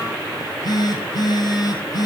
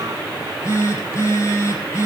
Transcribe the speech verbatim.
(no speech)